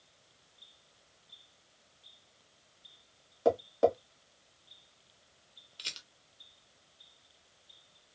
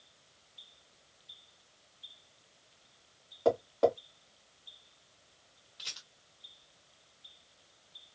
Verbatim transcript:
(no speech)